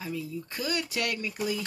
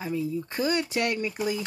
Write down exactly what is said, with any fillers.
I mean, you could technically